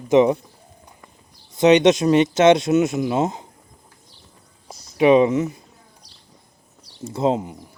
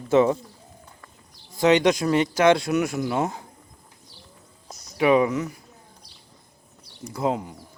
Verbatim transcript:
ছয় দশমিক চার শূন্য শূন্য টন গম।